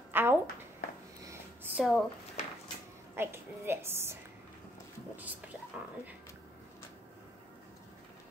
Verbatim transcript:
out. So, like this. Let me just put it on.